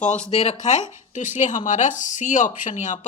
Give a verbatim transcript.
false दे रखा है, तो इसलिए हमारा सी ऑप्शन यहाँ पर